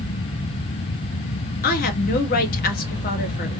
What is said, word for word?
I have no right to ask your father further.